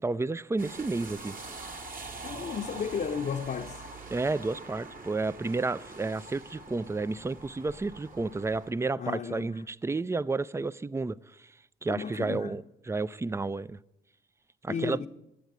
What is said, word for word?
Talvez, acho que foi nesse mês aqui. Ah, não sabia que ele era em duas partes. É, duas partes. Pô, é a primeira, é acerto de contas, é Missão Impossível Acerto de Contas. Aí a primeira parte Ah, saiu em vinte e três e agora saiu a segunda, que acho que já é o, já é o final, é, né? Aquela, e,